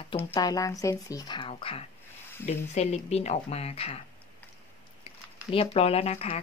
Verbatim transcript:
ตรงใต้ล่างเส้นสีขาวค่ะดึงเส้นริบบิ้นออกมาค่ะเรียบร้อยแล้วนะคะ